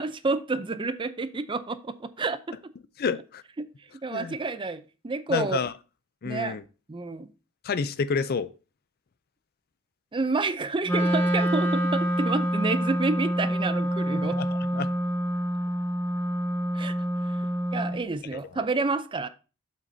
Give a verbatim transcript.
ちょっとずるいよ。いや、間違いない。猫、なんか、うね。ん、うん。狩りしてくれそうん、毎回今でも、待って待って、ネズミみたいなの来るよ。う。いや、いいですよ。食べれますから。